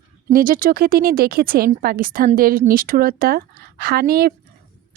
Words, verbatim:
নিজের চোখে তিনি দেখেছেন পাকিস্তানদের নিষ্ঠুরতা। হানিফ